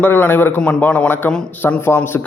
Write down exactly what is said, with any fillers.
நண்பர்கள் அனைவருக்கும் அன்பான வணக்கம். சன் ஃபார்ம்ஸுக்கு